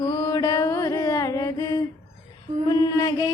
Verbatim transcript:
கூட ஒரு அழகு புன்னகை